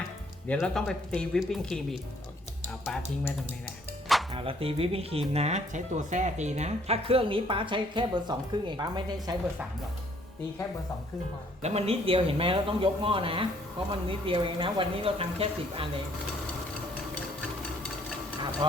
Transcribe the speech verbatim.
เดี๋ยวเราต้องไปตีวิปปิ้งครีมอีกเอาป้าทิ้งไว้ตรงนี้แหละเอาเราตีวิปปิ้งครีมนะใช้ตัวแส้ตีนะถ้าเครื่องนี้ป้าใช้แค่เบอร์สองครึ่งเองป้าไม่ได้ใช้เบอร์สามหรอกตีแค่เบอร์สองครึ่งพอแล้วมันนิดเดียวเห็นไหมเราต้องยกหม้อนะเพราะมันนิดเดียวเองนะวันนี้เราทำแค่สิบอันเอง